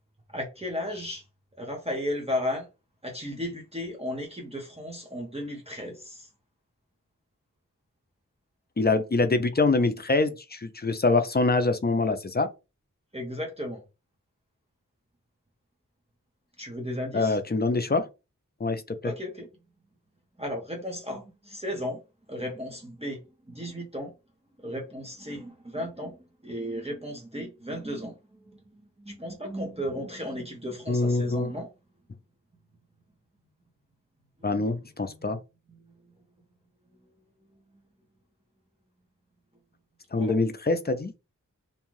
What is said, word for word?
À quel âge Raphaël Varane a-t-il débuté en équipe de France en deux mille treize? Il a, il a débuté en deux mille treize. Tu, tu veux savoir son âge à ce moment-là, c'est ça? Exactement. Tu veux des indices? Euh, tu me donnes des choix? Ouais, s'il te plaît. Ok, ok. Alors, réponse A, seize ans. Réponse B, dix-huit ans. Réponse C, vingt ans. Et réponse D, vingt-deux ans. Je pense pas qu'on peut rentrer en équipe de France à seize ans, non? Bah non, je pense pas. En deux mille treize, t'as dit?